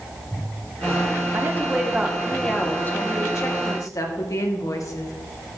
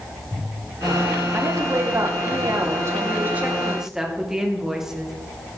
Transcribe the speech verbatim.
I had to wait about three hours when he was checking the stuff with the invoices.